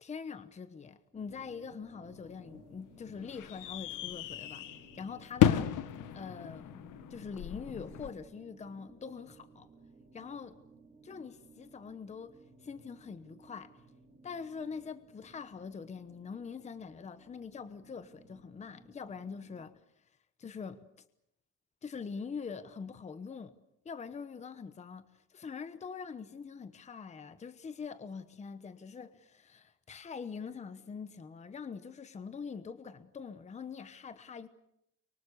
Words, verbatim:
天壤之别。你在一个很好的酒店里，你就是立刻它会出热水的吧，然后它的呃就是淋浴或者是浴缸都很好，然后就让你洗澡你都心情很愉快。但是那些不太好的酒店，你能明显感觉到它那个要不热水就很慢，要不然就是就是就是淋浴很不好用，要不然就是浴缸很脏，就反正都让你心情很差呀。就是这些，我的天，简直是太影响心情了，让你就是什么东西你都不敢动，然后你也害怕